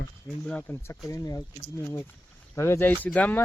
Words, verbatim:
લીમડા પણ ચક્કર એને આવતી હોય. હવે જઈશું ગામમાં.